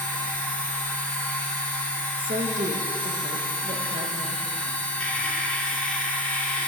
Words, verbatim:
So deep is the partner.